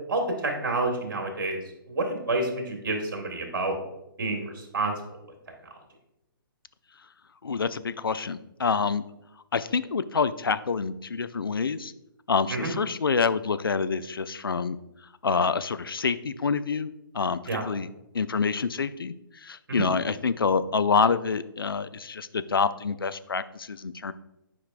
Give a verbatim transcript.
All the technology nowadays, what advice would you give somebody about being responsible with technology? Ooh, that's a big question. Um, I think I would probably tackle in two different ways. Um, so the Mhm. first way I would look at it is just from uh, a sort of safety point of view, um, Yeah. particularly information safety. You know, Mhm. I, I think a, a lot of it uh, is just adopting best practices in terms